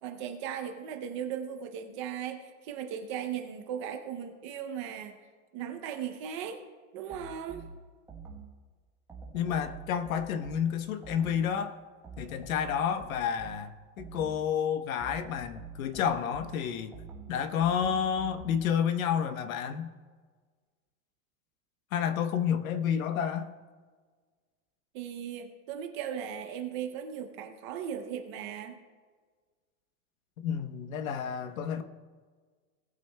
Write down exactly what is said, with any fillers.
Còn chàng trai thì cũng là tình yêu đơn phương của chàng trai, khi mà chàng trai nhìn cô gái của mình yêu mà nắm tay người khác, đúng không? Nhưng mà trong quá trình nguyên cái suốt em vê đó thì chàng trai đó và cái cô gái mà cưới chồng đó thì đã có đi chơi với nhau rồi mà bạn, hay là tôi không hiểu cái em vê đó ta? Thì tôi mới kêu là em vê có nhiều cái khó hiểu thiệt mà. Ừ, nên là tôi thấy